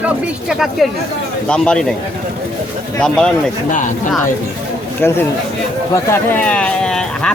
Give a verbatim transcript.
চব্বিশ টাকা কেজি। দাম বাড়ি নাই, দাম বাড়ান নাই না, ক্যান্সেল কথা হাফ